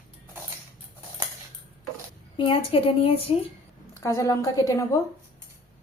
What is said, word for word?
পেঁয়াজ কেটে নিয়েছি, কাঁচা লঙ্কা কেটে নেব।